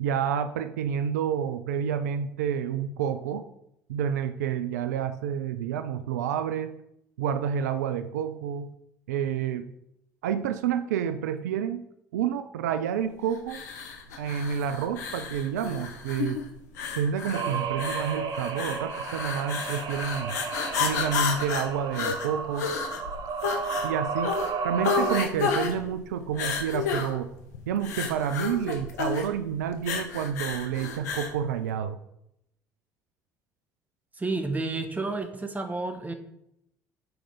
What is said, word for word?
ya pre- teniendo previamente un coco de- en el que ya le haces, digamos, lo abres, guardas el agua de coco. eh, Hay personas que prefieren, uno, rallar el coco en el arroz para que, digamos, que se sienta como que impregne más el sabor. Otras personas más prefieren únicamente el agua de coco y así. Realmente como que depende mucho de cómo quiera, pero digamos que para mí el sabor original viene cuando le echas coco rallado. Sí, de hecho, ese sabor